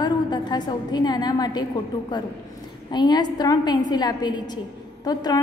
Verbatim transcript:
करूँ तथा सौथी नाना माटे खोटुं करूँ। अहींया त्रण पेन्सिल आपेली छे तो त्रण